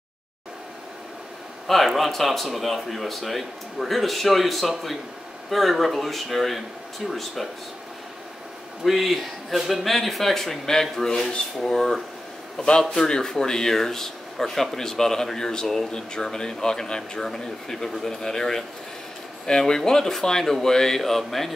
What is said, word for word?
Hi, Ron Thompson with Alpha U S A. We're here to show you something very revolutionary in two respects. We have been manufacturing mag drills for about thirty or forty years. Our company is about one hundred years old in Germany, in Hockenheim, Germany, if you've ever been in that area. And we wanted to find a way of manufacturing